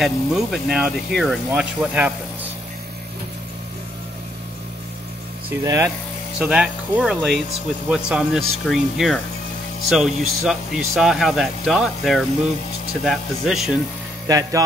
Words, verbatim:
And move it now to here and watch what happens. See that? So that correlates with what's on this screen here. So you saw, you saw how that dot there moved to that position. That dot